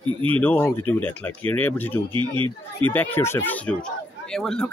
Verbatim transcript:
you, you know how to do that. Like you're able to do it. You, you, you back yourself to do it. Yeah, well, look.